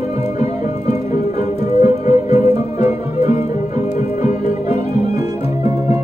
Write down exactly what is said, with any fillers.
(no speech)